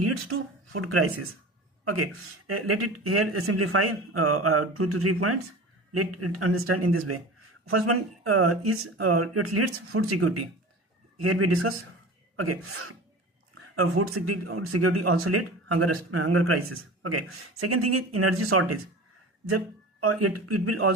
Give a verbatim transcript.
leads to food crisis. Okay, uh, let it here simplify uh, uh, two to three points. Let it understand in this way. First one uh, is uh, it leads food security. Here we discuss. Okay, uh, food security also lead hunger uh, hunger crisis. Okay, second thing is energy shortage. Jab, uh, it it will also